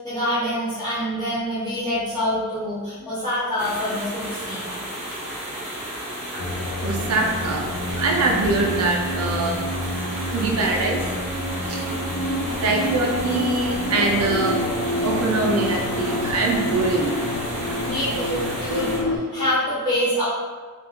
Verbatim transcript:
the gardens, and then we head south to Osaka for the food scene. Osaka. I have heard that uh, foodie paradise, takoyaki and uh, okonomiyaki. I am drooling. Me too. You have to pace up